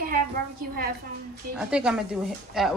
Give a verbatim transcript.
Have barbecue, have um. I think I'm gonna do. Uh,